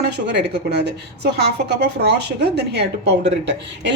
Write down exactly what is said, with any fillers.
sugar எடுக்க கூடாது. So half a cup of raw sugar, then he had to powder it.